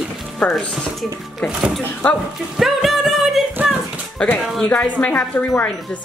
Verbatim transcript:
first. Okay. Oh, no, no, no, it didn't close. Okay, you guys may have to rewind it. This